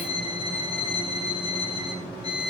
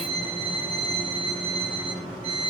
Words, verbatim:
(no speech)